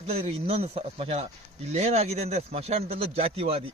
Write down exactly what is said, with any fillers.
ಇನ್ನೊಂದು ಸ್ಮಶಾನ ಇಲ್ಲೇನಾಗಿದೆ ಅಂದ್ರೆ ಸ್ಮಶಾನದಲ್ಲೂ ಜಾತಿವಾದಿ